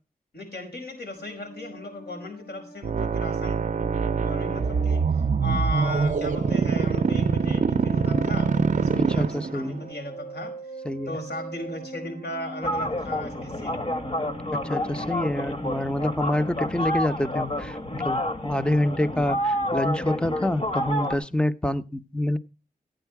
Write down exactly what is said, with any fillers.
नहीं, कैंटीन नहीं थी, रसोई घर थी। हम लोग का गवर्नमेंट की तरफ से मतलब कि राशन, गवर्नमेंट मतलब कि आ, क्या बोलते हैं, हम लोग को एक बजे टिफिन होता था, दस बजे अच्छा, अच्छा, नाश्ता सही पानी है, को दिया जाता था। सही है। तो सात दिन का, छह दिन का अलग अलग था स्पेसिफिक। अच्छा, अच्छा, सही है यार तुम्हारा। मतलब हमारे तो टिफिन लेके जाते थे हम। मतलब आधे घंटे का लंच होता था, तो हम दस मिनट पाँच मिनट